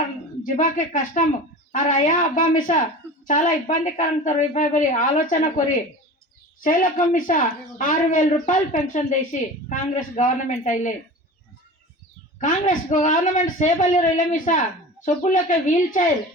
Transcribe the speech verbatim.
జిబాకే కష్టం ఆ అయా అబ్బా మిస చాలా ఇబ్బందికరంతో రూపాయి ఆలోచన కొరి శైలకం మిస ఆరు వేల రూపాయలు pension దేసి Congress government అయ్యలే Congress government సేవలు రైల మిస సొప్పులకే వీల్ చైర్